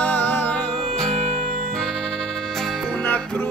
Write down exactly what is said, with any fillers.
una cruz.